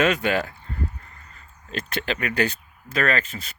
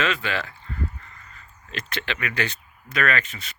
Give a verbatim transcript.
does that. It, I mean, they, their actions